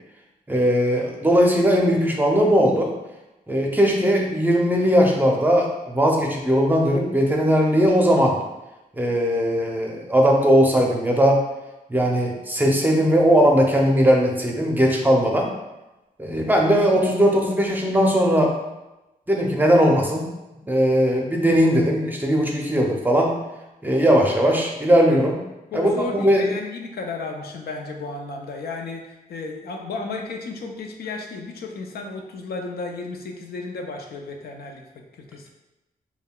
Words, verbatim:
E, dolayısıyla en büyük pişmanlığım bu oldu. E, keşke yirmili yaşlarda vazgeçip yolundan dönüp veterinerliğe o zaman e, adapte olsaydım ya da yani seçseydim ve o alanda kendimi ilerletseydim geç kalmadan. E, ben de otuz dört otuz beş yaşından sonra dedim ki neden olmasın? E, bir deneyeyim dedim. İşte bir buçuk iki yıldır falan e, yavaş yavaş ilerliyorum. Ya Çok bu zor değil ve ve iyi bir karar almışsın bence bu anlamda. Yani e, bu Amerika için çok geç bir yaş değil. Birçok insan otuzlarında, yirmi sekizlerinde başlıyor veterinerlik fakültesi.